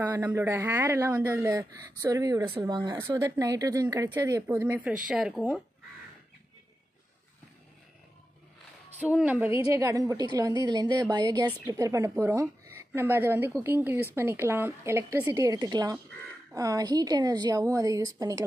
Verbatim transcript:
நம்மளோட ஹேர் எல்லாம் வந்து அதில் சொருவி விட சொல்லுவாங்க. ஸோ தட் நைட்ரஜன் கிடச்சி அது எப்போதுமே ஃப்ரெஷ்ஷாக இருக்கும். சூன் நம்ம விஜே கார்டன் பொட்டிக்கில் வந்து இதுலேருந்து பயோகேஸ் ப்ரிப்பேர் பண்ண போகிறோம். நம்ம அதை வந்து குக்கிங்க்கு யூஸ் பண்ணிக்கலாம், எலக்ட்ரிசிட்டி எடுத்துக்கலாம், ஹீட் எனர்ஜியாகவும் அதை யூஸ் பண்ணிக்கலாம்.